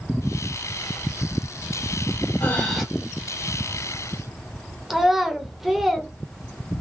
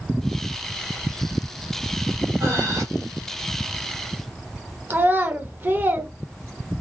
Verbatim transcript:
A lot of fish.